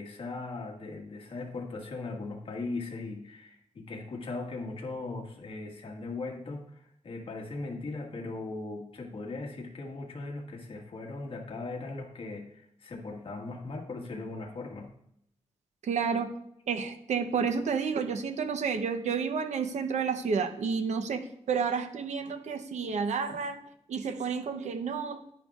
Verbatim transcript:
esa, de, de esa deportación a algunos países y, y que he escuchado que muchos eh, se han devuelto, eh, parece mentira, pero se podría decir que muchos de los que se fueron de acá eran los que se portaban más mal, por decirlo de alguna forma. Claro, este, por eso te digo, yo siento, no sé, yo, yo vivo en el centro de la ciudad y no sé, pero ahora estoy viendo que si agarran y se ponen con que no.